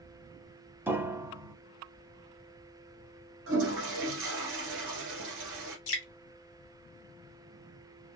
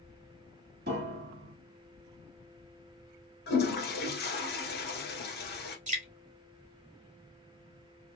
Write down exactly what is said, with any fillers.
(no speech)